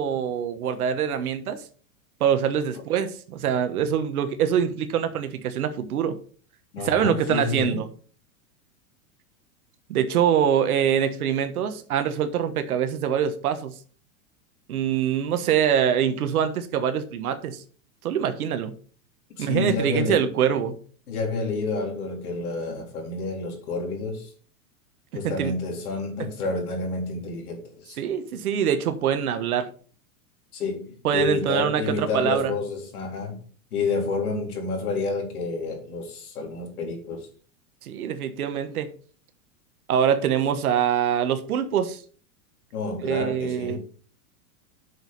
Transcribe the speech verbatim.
guardar herramientas para usarlas después. O sea, eso, lo que, eso implica una planificación a futuro. Saben lo Ajá, que están sí, sí. haciendo. De hecho, eh, en experimentos han resuelto rompecabezas de varios pasos. Mm, no sé, e incluso antes que varios primates. Solo imagínalo. Imagina la Sí, ya había, inteligencia del le- cuervo. ya había leído algo de que la familia de los córvidos Tien- justamente son extraordinariamente inteligentes. Sí, sí, sí. De hecho, pueden hablar. Sí, Pueden entonar imitar, una que otra imitar las palabra. voces, ajá, y de forma mucho más variada que los algunos pericos. Sí, definitivamente. Ahora tenemos a los pulpos. Oh, claro que Eh, sí.